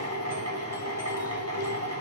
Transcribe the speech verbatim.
(no speech)